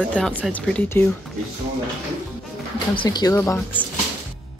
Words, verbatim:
The outside's pretty too. It comes in a cute little box.